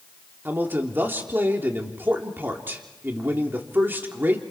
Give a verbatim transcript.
Hamilton thus played an important part in winning the first Great